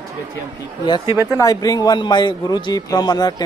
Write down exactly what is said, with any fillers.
Tibetan people. Yes, Tibetan. I bring one my Guruji from yes. another temple.